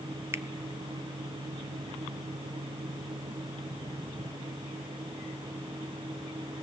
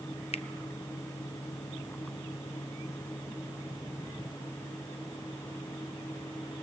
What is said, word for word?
(no speech)